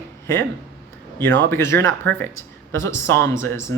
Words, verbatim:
him, you know, because you're not perfect. That's what Psalms is. And